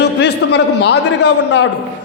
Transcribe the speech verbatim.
క్రీస్తు మనకు మాదిరిగా ఉన్నాడు.